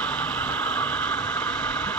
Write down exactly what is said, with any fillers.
(no speech)